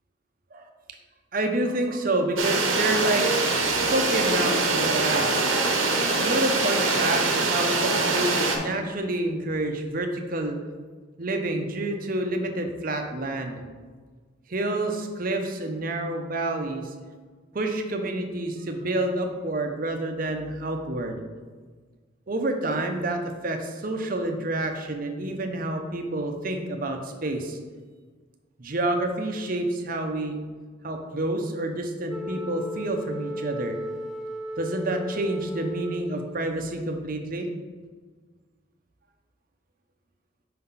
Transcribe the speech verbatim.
I do think so because they're like spoken nouns in the past. Blue contrasts how some places naturally encourage vertical living due to limited flat land. Hills, cliffs, and narrow valleys push communities to build upward rather than outward. Over time, that affects social interaction and even how people think about space. Geography shapes how we how close or distant people feel from each other. Doesn't that change the meaning of privacy completely?